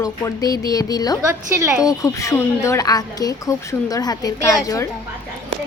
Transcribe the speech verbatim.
ওপর দিয়ে দিয়ে দিল। তো খুব সুন্দর আঁকে, খুব সুন্দর হাতের কাজর।